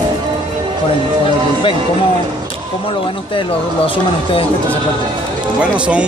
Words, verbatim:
Por el, por el bullpen. ¿Cómo, cómo lo ven ustedes, lo, lo asumen ustedes este tercer partido? Bueno, son